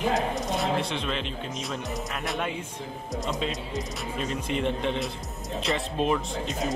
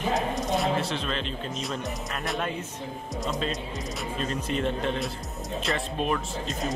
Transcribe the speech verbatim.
And this is where you can even analyze a bit. You can see that there is chessboards if you